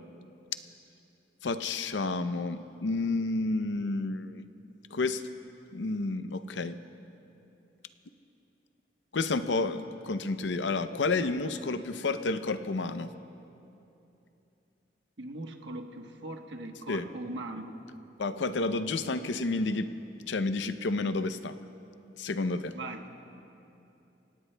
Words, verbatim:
Facciamo... Mm, questo... Mm, ok. Questo è un po' controintuitivo. Allora, qual è il muscolo più forte del corpo umano? Il muscolo più forte del sì. corpo umano? Allora, qua te la do giusta anche se mi indichi, cioè mi dici più o meno dove sta, secondo te. Vai.